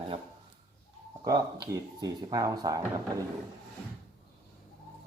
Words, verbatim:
นะครับแล้วก็ขีดสี่สิบห้าองศาครับก็จะอยู่